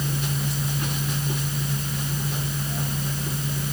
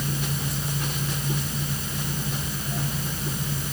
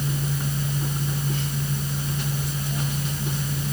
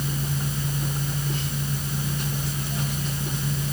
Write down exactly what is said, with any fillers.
(no speech)